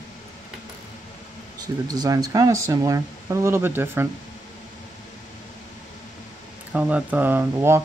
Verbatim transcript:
See, the design's kind of similar, but a little bit different. I'll let the, the walk